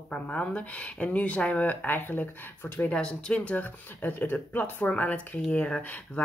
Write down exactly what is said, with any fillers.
een paar maanden. En nu zijn we eigenlijk voor tweeduizend twintig het, het, het platform aan het creëren waar